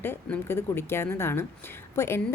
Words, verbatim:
നമുക്കിത് കുടിക്കാവുന്നതാണ്. അപ്പോൾ എൻ്റെ